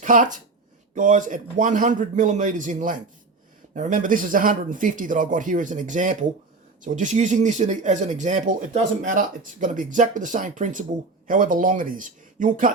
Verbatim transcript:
cut, guys, at one hundred millimetres in length. Now remember, this is one hundred fifty that I've got here as an example. So we're just using this as an example. It doesn't matter. It's going to be exactly the same principle, however long it is. You'll cut